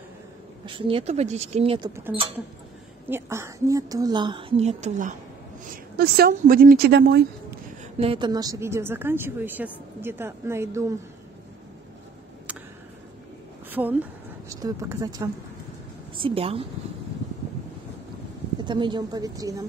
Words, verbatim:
А что, нету водички? Нету, потому что... Не, а, нету-ла, нету-ла. Ну все, будем идти домой. На этом наше видео заканчиваю. Сейчас где-то найду фон, чтобы показать вам себя. Это мы идем по витринам.